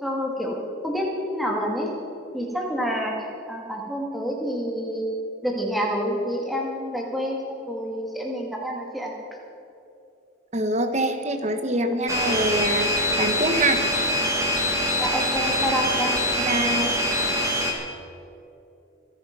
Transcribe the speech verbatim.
Ờ, kiểu không biết nào lần ấy thì chắc là à, khoảng hôm tới thì được nghỉ hè rồi thì em về quê xong rồi chị em mình gặp nhau nói chuyện. Ừ, ok, thế có gì gặp nhau rồi à, bàn tiếp ha. Dạ ok, bye bye chị. Bye bye.